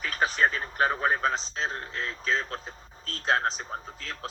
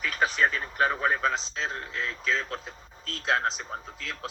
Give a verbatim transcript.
deportistas ya tienen claro cuáles van a ser, eh, qué deportes practican, hace cuánto tiempo.